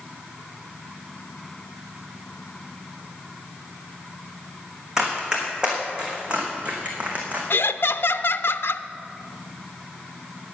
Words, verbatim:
(no speech)